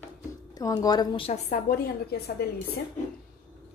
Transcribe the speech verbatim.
Então, agora vamos estar saboreando aqui essa delícia.